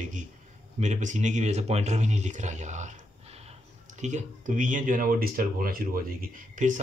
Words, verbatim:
मेरे पसीने की वजह से पॉइंटर भी नहीं लिख रहा यार। ठीक है, तो वीएन जो है ना वो डिस्टर्ब होना शुरू हो जाएगी। फिर